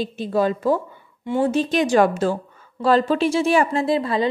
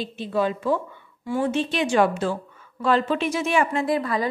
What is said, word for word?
একটি গল্প মুদিকে জব্দ। গল্পটি যদি আপনাদের ভালো